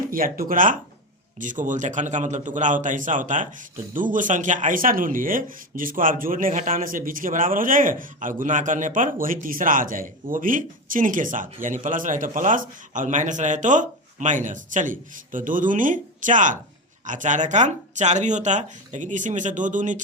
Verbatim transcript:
या टुकड़ा, जिसको बोलते हैं खंड का मतलब टुकड़ा होता है, हिस्सा होता है। तो दो गो संख्या ऐसा ढूंढिए जिसको आप जोड़ने घटाने से बीच के बराबर हो जाएगा और गुना करने पर वही तीसरा आ जाए, वो भी चिन्ह के साथ, यानी प्लस रहे तो प्लस और माइनस रहे तो माइनस। चलिए, तो दो दूनी चार, आ चार एकाम चार भी होता है, लेकिन इसी में से दो दूनी